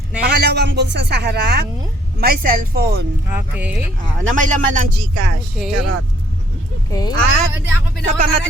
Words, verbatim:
Next. Pangalawang bulsa sa harap, hmm? may cellphone. Okay. Uh, na may laman ng GCash. Okay. Charot. Okay. At uh, sa pangatlo